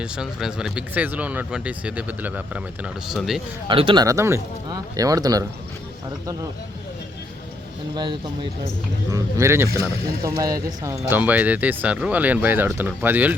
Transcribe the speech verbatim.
Friends మరి big సైజులో ఉన్నటువంటి సేద్య పెద్దల వ్యాపారం అయితే నడుస్తుంది. అడుగుతున్నారా తమ్ముడి? ఏమడుతున్నారు? అడుగుతున్నారు ఎనభై ఐదు తొంభై. మీరేం చెప్తున్నారు? తొంభై ఐదు తొంభై ఐదు అయితే ఇస్తారు, వాళ్ళు ఎనభై ఐదు అడుగుతున్నారు. పదివేలు